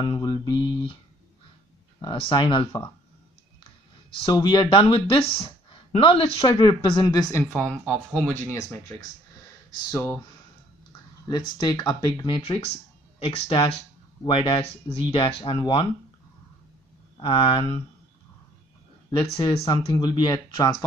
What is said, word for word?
will be uh, sine alpha. So we are done with this. Now let's try to represent this in form of homogeneous matrix. So let's take a big matrix, x dash, y dash, z dash and one, and let's say something will be a transform